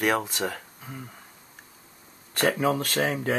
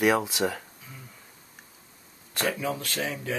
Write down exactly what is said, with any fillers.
the altar. Mm. Taken on the same day.